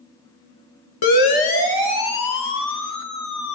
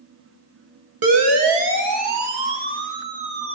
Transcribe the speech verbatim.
(no speech)